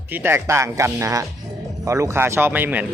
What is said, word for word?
ที่แตกต่างกันนะฮะเพราะลูกค้าชอบไม่เหมือน